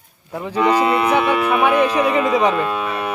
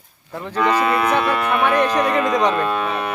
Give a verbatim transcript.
তারপর যে দর্শক নিতে চায় তার খামারে এসে দেখে নিতে পারবে।